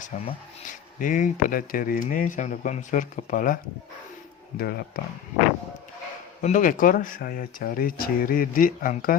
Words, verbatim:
sama jadi pada ciri ini saya mendapatkan unsur kepala delapan. Untuk ekor saya cari ciri di angka